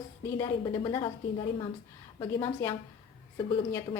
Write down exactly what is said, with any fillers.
dihindari, bener-bener harus dihindari mams. Bagi mams yang sebelumnya tuh